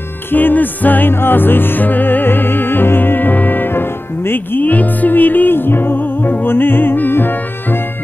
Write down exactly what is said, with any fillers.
Kind sein als ein Schei, me gibt's Millionen,